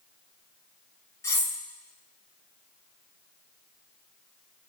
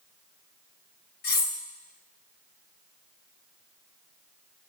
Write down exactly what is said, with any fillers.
(no speech)